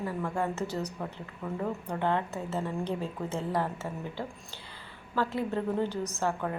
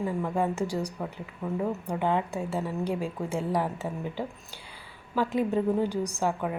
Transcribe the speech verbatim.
ನನ್ನ ಮಗ ಅಂತೂ ಜ್ಯೂಸ್ ಬಾಟ್ಲ್ ಇಟ್ಕೊಂಡು ಓಡಾಡ್ತಾ ಇದ್ದ, ನನಗೆ ಬೇಕು ಇದೆಲ್ಲ ಅಂತ ಅಂದ್ಬಿಟ್ಟು. ಮಕ್ಕಳಿಬ್ರಿಗೂ ಜ್ಯೂಸ್ ಹಾಕ್ಕೊಡೋಣ